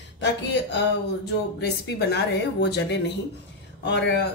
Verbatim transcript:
ताकि जो रेसिपी बना रहे हैं वो जले नहीं। और